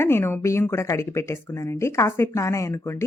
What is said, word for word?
నేను బియ్యం కూడా కడిగి పెట్టేసుకున్నానండి. కాసేపు నానాయి అనుకోండి